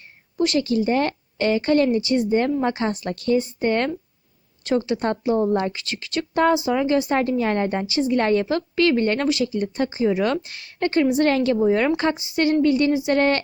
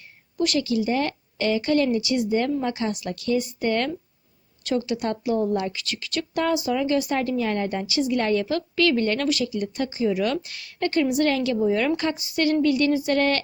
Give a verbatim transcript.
Bu şekilde e, kalemle çizdim, makasla kestim. Çok da tatlı oldular küçük küçük. Daha sonra gösterdiğim yerlerden çizgiler yapıp birbirlerine bu şekilde takıyorum. Ve kırmızı renge boyuyorum. Kaktüslerin bildiğiniz üzere